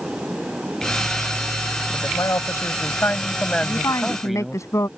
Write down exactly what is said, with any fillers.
My office is in kindly command you to make this book.